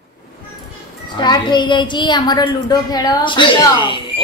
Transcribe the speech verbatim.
Start हो जाइए आमर लूडो खेल।